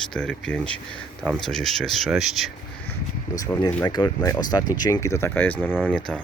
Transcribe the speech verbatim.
cztery, pięć, tam coś jeszcze jest sześć. Dosłownie najko, najostatni cienki to taka jest normalnie ta